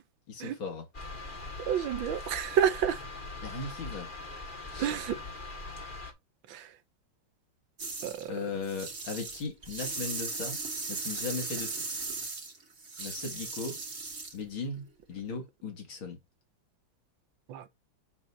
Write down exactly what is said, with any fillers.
Ils sont forts. Oh, j'aime bien. Y'a rien qui va. Euh, avec qui la semaine de ça n'a-t-il jamais fait de tout? On a Seth Gecko, Medine, Lino ou Dixon. Wow.